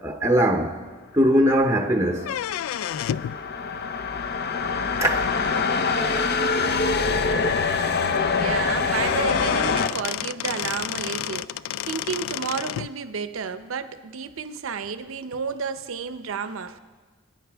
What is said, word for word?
uh, allow to ruin our happiness. Forgive the alarm a little, thinking tomorrow will be better, but deep inside we know the same drama.